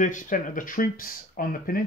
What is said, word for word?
thirty percent of the troops on the peninsula